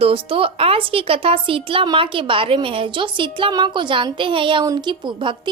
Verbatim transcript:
दोस्तों आज की कथा शीतला माँ के बारे में है। जो शीतला माँ को जानते हैं या उनकी भक्ति